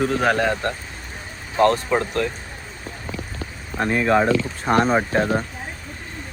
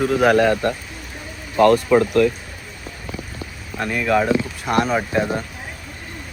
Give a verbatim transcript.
सुरू झालाय आता, पाऊस पडतोय आणि हे गार्डन खूप छान वाटतंय आता.